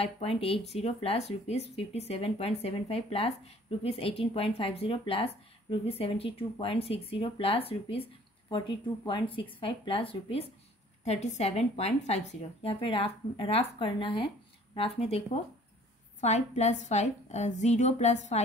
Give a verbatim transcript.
five point eight zero plus rupees fifty-seven point seven five plus rupees eighteen point five zero plus rupees seventy-two point six zero plus rupees forty-two point six five plus rupees thirty-seven point five zero। यहाँ पे Ralph Ralph करना है। Ralph में देखो five plus five, zero plus five